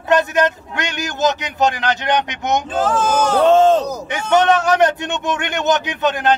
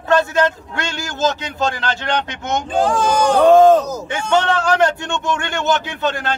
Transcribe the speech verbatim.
President really working for the Nigerian people? No. Is Bola Ahmed Tinubu really working for the Nigerian